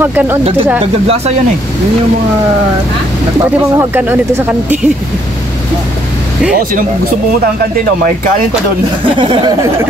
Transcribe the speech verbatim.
Magkanon dito sa... Dagdag lasa yan eh. Yun yung mga... Pwede mga magkanon dito sa kantin. Oo, oh, sino gusto pumunta ang kantin, oh, may kanin pa doon.